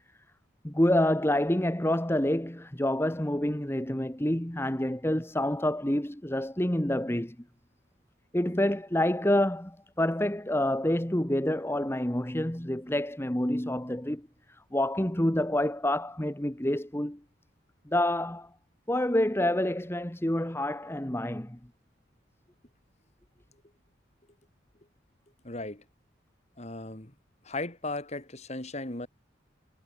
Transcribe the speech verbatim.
Go, uh, gliding across the lake, joggers moving rhythmically, and gentle sounds of leaves rustling in the breeze. It felt like a perfect uh, place to gather all my emotions, reflects memories of the trip. Walking through the quiet park made me graceful. The four-way travel expands your heart and mind. Right. Um, Hyde Park at Sunshine